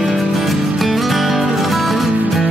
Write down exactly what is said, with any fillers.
(no speech)